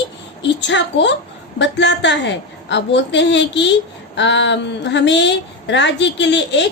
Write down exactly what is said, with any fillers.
इच्छा को बतलाता है। अब बोलते हैं कि आ, हमें राज्य के लिए एक